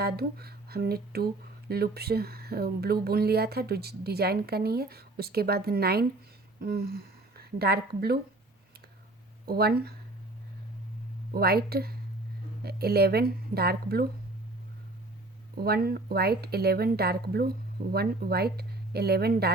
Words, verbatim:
बता दूं, हमने टू लूप्स ब्लू बुन लिया था जो डिजाइन का नहीं है। उसके बाद nine dark blue, one white, eleven dark blue, one white, eleven dark blue, one white, eleven dark